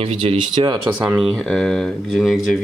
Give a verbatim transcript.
widzieliście, a czasami yy, gdzie niegdzie